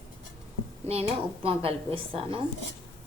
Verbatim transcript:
నేను ఉప్మా కలిపేస్తాను.